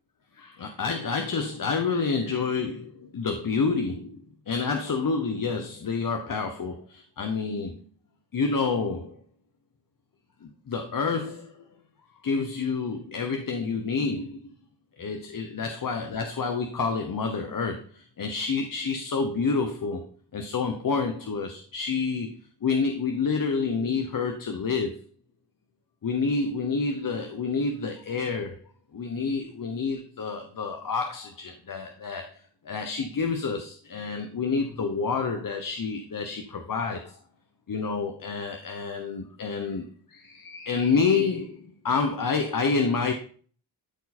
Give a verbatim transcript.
I, I just I really enjoy the beauty, and absolutely yes, they are powerful. I mean, you know, the earth gives you everything you need. It's it, that's why that's why we call it Mother Earth, and she she's so beautiful and so important to us. She we need we literally need her to live. We need we need the we need the air. We need we need the the oxygen that that that she gives us, and we need the water that she that she provides. You know, and and and and me, I'm I I admire